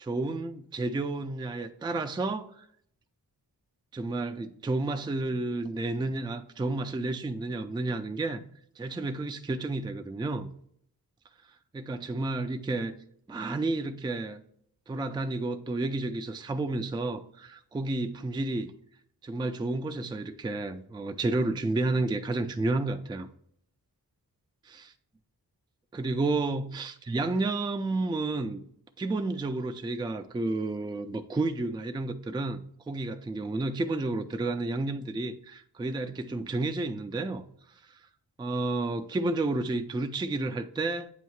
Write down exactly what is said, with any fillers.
좋은 재료냐에 따라서 정말 좋은 맛을 내느냐, 좋은 맛을 낼 수 있느냐 없느냐 하는 게 제일 처음에 거기서 결정이 되거든요. 그러니까 정말 이렇게 많이 이렇게 돌아다니고 또 여기저기서 사보면서 고기 품질이 정말 좋은 곳에서 이렇게 재료를 준비하는 게 가장 중요한 것 같아요. 그리고 양념은 기본적으로 저희가 그 뭐 구이류나 이런 것들은 고기 같은 경우는 기본적으로 들어가는 양념들이 거의 다 이렇게 좀 정해져 있는데요. 어, 기본적으로 저희 두루치기를 할 때